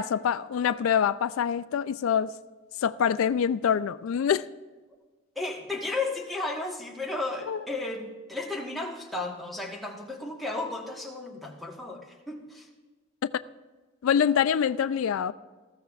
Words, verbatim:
sopa, una prueba, pasas esto y sos, sos parte de mi entorno. Eh, te quiero decir que es algo así, pero eh, les termina gustando, o sea que tampoco es como que hago contra su voluntad, por favor. Voluntariamente obligado.